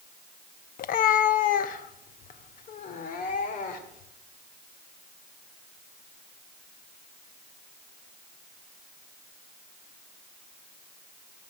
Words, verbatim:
(no speech)